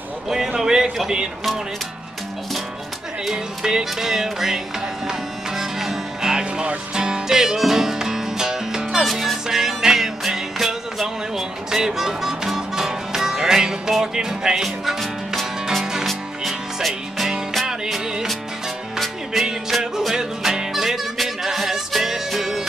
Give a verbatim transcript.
When I wake up in the morning, I hear the big bell ring. I go march to the table. I see the same damn thing, cause there's only one table. There ain't no fork in the pan. You can say anything about it, you'll be in trouble with the man. Let the midnight special